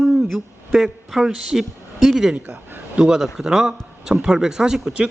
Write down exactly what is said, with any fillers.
천육백팔십일이 되니까 누가 더 크더라? 천팔백사십구. 즉